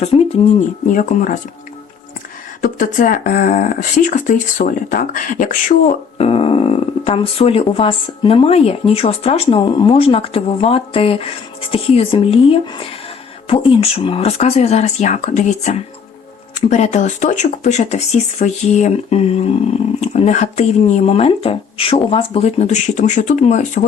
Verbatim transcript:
Розумієте? Ні-ні, ні в якому разі. Тобто це е, свічка стоїть в солі, так? Якщо е, там солі у вас немає, нічого страшного, можна активувати стихію землі по-іншому. Розказую зараз як. Дивіться. Берете листочок, пишете всі свої м, негативні моменти, що у вас болить на душі. Тому що тут ми сьогодні